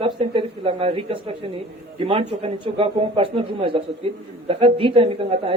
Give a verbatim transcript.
substantive filanga reconstruction ni demand chokan chu ga ko personal room as dasot ki dakha di time ka ngata